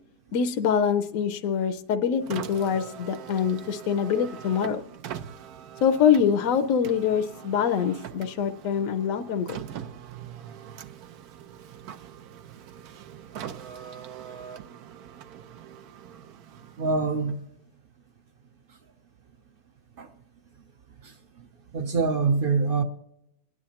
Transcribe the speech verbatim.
This balance ensures stability towards the, and sustainability tomorrow. So, for you, how do leaders balance the short term and long term goals? Well, that's uh, fair. Uh,